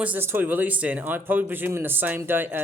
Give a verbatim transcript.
was this toy released in? I probably presume in the same day as